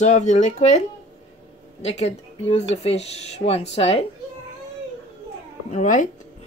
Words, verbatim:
Absorb the liquid. They could use the fish one side. All right.